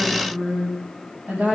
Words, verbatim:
and I